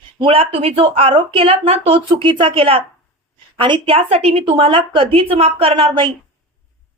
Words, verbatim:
मुळात तुम्ही जो आरोप केलात ना तो चुकीचा केलात आणि त्यासाठी मी तुम्हाला कधीच माफ करणार नाही.